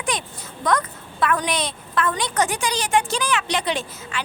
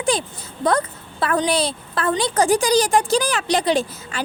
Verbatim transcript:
बघ पाहुणे पाहुणे कधीतरी येतात की नाही आपल्याकडे. आणि